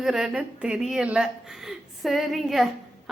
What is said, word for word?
தெரியல. சரிங்க.